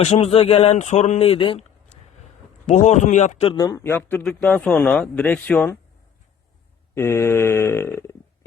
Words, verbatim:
Başımıza gelen sorun neydi? Bu hortumu yaptırdım. Yaptırdıktan sonra direksiyon ee,